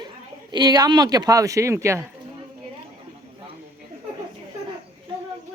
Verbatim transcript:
એ આમાં કે ફાવશે એમ કે